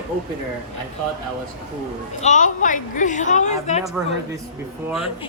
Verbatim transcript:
opener, I thought I was cool. Oh my god, how is I've that? I've never cool? heard this before.